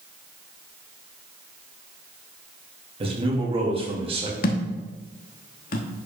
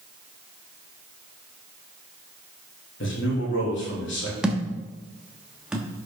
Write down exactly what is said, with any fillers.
As Numa rose from his second